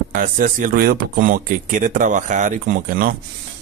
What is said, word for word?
hace así el ruido, pues como que quiere trabajar y como que no.